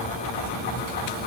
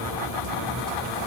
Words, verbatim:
(no speech)